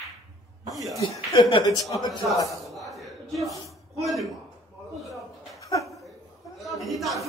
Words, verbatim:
呀，操这，这混的嘛！一大。